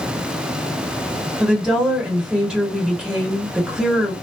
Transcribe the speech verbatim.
For the duller and fainter we became, the clearer